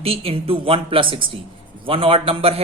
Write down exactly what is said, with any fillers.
T into one plus sixty, one odd number है